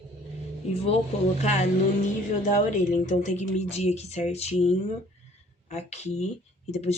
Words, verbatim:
E vou colocar no nível da orelha, então tem que medir aqui certinho, aqui, e depois